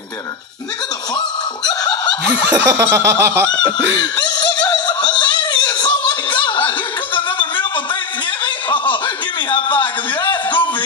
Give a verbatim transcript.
dinner. Nigga, the fuck? This nigga is hilarious. Oh my god. Cook another meal for Thanksgiving? Oh, give me high five, because yeah.